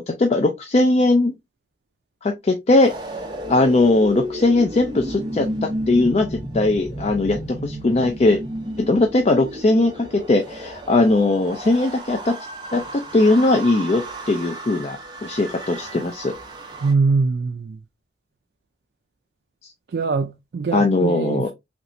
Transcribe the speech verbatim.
例えばろくせんえんかけて、あの、ろくせんえん全部吸っちゃったっていうのは絶対、あの、やってほしくないけれども、例えばろくせんえんかけて、あの、せんえんだけ当たったっていうのはいいよっていうふうな教え方をしてます。うーん。じゃあ、あ逆に、の、